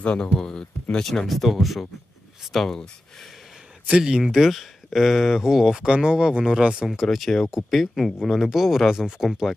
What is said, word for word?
Заново почнемо з того, що ставилось. Циліндр, е, головка нова, воно разом, коротше, я купив. Ну, воно не було разом в комплекті.